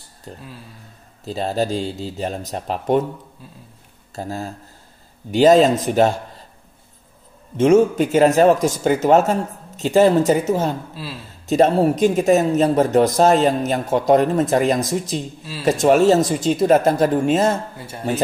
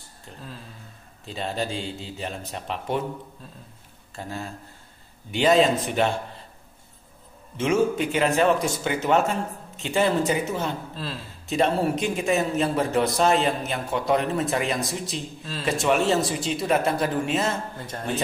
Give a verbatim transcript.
Gitu. Hmm. Tidak ada di di dalam siapapun. Hmm. Karena dia yang sudah, dulu pikiran saya waktu spiritual kan kita yang mencari Tuhan. Hmm. Tidak mungkin kita yang yang berdosa, yang yang kotor ini mencari yang suci. Hmm. Kecuali yang suci itu datang ke dunia mencari, mencari